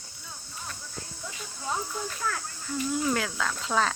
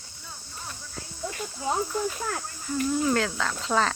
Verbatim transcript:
เป็นตาพลาด